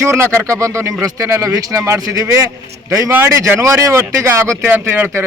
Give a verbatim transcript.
ಇವ್ರನ್ನ ಕರ್ಕೊಬಂದು ನಿಮ್ಮ ರಸ್ತೆನೆಲ್ಲ ವೀಕ್ಷಣೆ ಮಾಡಿಸಿದ್ದೀವಿ. ದಯಮಾಡಿ ಜನವರಿ ಹೊತ್ತಿಗೆ ಆಗುತ್ತೆ ಅಂತ ಹೇಳ್ತಾರೆ.